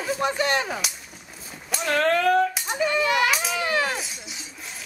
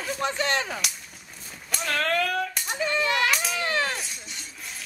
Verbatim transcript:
Demoiselle. Allez. Allez.